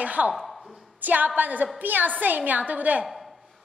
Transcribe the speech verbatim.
后加班的时候拼性命，对不对？